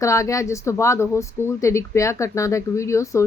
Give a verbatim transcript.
ਟੱਕਰਾ ਗਿਆ, ਜਿਸ ਤੋਂ ਬਾਅਦ ਉਹ ਸਕੂਲ ਤੇ ਡਿੱਗ ਪਿਆ। ਘਟਨਾ ਦਾ ਇੱਕ ਵੀਡੀਓ